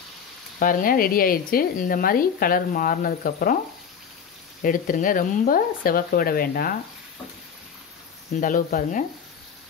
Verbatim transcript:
பாருங்கள் ரெடி ஆயிடுச்சு. இந்த மாதிரி கலர் மாறினதுக்கப்புறம் எடுத்துருங்க. ரொம்ப செவக்க விட வேண்டாம். இந்த அளவு பாருங்கள்